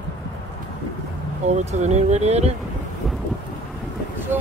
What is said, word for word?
Over to the new radiator.